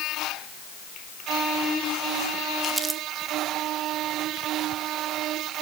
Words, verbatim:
(no speech)